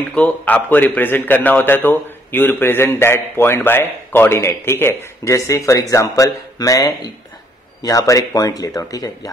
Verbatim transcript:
को आपको रिप्रेजेंट करना होता है तो you represent that point by coordinate, ठीक है। जैसे फॉर एग्जांपल मैं यहां पर एक पॉइंट लेता हूं, ठीक है।